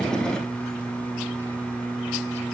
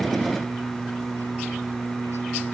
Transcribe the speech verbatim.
(no speech)